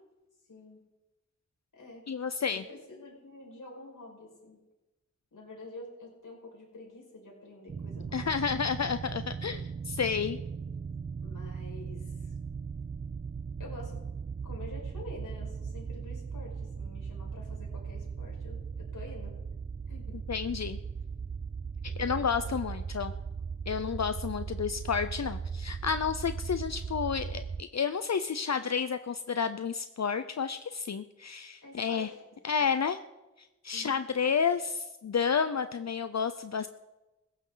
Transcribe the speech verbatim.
Sim. É, E eu você? preciso de, de algum hobby, assim. Na verdade, eu, eu tenho um pouco de preguiça de aprender coisa nova, Sei. mas eu gosto, como eu já te falei, né? Eu sou sempre do esporte, assim, me chamar pra fazer qualquer esporte, eu, eu tô indo. Entendi. Eu não gosto muito. Eu não gosto muito do esporte, não. A não ser que seja, tipo, eu não sei se xadrez é considerado um esporte, eu acho que sim. É É, esporte. é, né? Uhum. Xadrez, dama também eu gosto bastante.